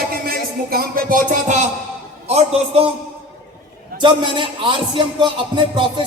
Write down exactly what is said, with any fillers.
मैं इस मुकाम पे पहुंचा था। और दोस्तों, जब मैंने आरसीएम को अपने प्रोफेशन